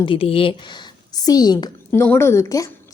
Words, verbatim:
ಹೊಂದಿದೆಯೇ? ಸೀಯಿಂಗ್ ನೋಡೋದಕ್ಕೆ